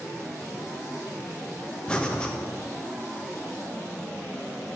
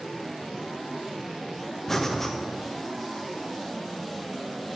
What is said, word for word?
(no speech)